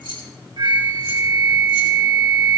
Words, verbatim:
(no speech)